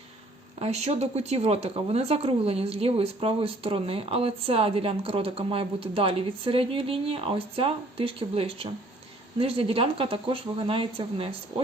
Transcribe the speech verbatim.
Щодо кутів ротика, вони закруглені з лівої і з правої сторони, але ця ділянка ротика має бути далі від середньої лінії, а ось ця трішки ближче. Нижня ділянка також вигинається вниз.